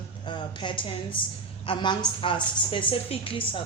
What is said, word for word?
uh, patterns amongst us, specifically South